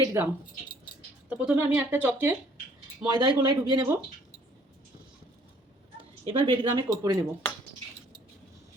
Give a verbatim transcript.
ষাট গ্রাম। তো প্রথমে আমি একটা চপকে ময়দায় গোলায় ডুবিয়ে নেব, এবার ব্রেড গ্রামে কোট করে নেব।